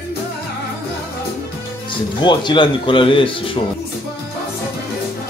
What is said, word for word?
Cette voix qu'il a, Nicolas Lé, c'est chaud.